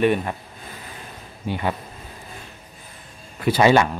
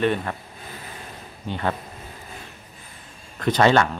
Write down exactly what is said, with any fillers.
ลื่นครับนี่ครับคือใช้หลัง